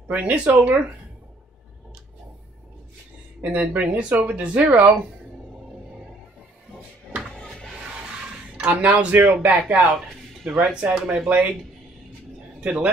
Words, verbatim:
Bring this over. And then bring this over to zero. I'm now zeroed back out to the right side of my blade, to the left.